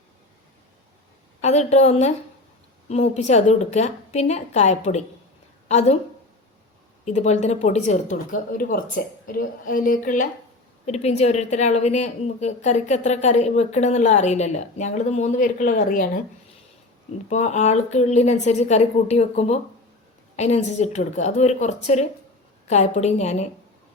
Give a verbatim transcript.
അതിട്ട് ഒന്ന് മൂപ്പിച്ച് അതും എടുക്കുക. പിന്നെ കായപ്പൊടി അതും ഇതുപോലെ തന്നെ പൊടി ചേർത്ത് കൊടുക്കുക. ഒരു കുറച്ച് ഒരു അതിലേക്കുള്ള ഒരു പിഞ്ച് ഓരോരുത്തരുടെ അളവിന് നമുക്ക് കറിക്ക് എത്ര കറി വെക്കണമെന്നുള്ള അറിയില്ലല്ലോ. ഞങ്ങളിത് മൂന്ന് പേർക്കുള്ള കറിയാണ്. ഇപ്പോൾ ആൾക്ക് ഉള്ളിനനുസരിച്ച് കറി കൂട്ടി വെക്കുമ്പോൾ അതിനനുസരിച്ച് ഇട്ട് കൊടുക്കുക. അതും ഒരു കുറച്ചൊരു കായപ്പൊടിയും ഞാൻ